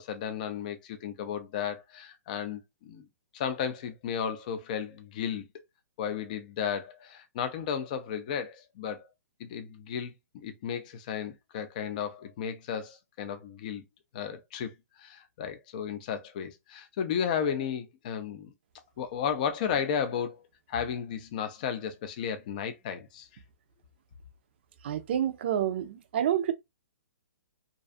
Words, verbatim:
sudden and makes you think about that. And mm, sometimes it may also felt guilt why we did that, not in terms of regrets, but it, it guilt, it makes a sign ki- kind of, it makes us kind of guilt uh, trip, right? So in such ways. So do you have any um what, what's your idea about having this nostalgia, especially at night times? I think um, I don't